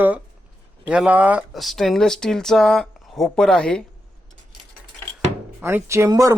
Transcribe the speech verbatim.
ह्याला स्टेनलेस स्टीलचा होपर आहे आणि चेंबर